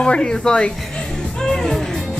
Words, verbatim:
Where he was like,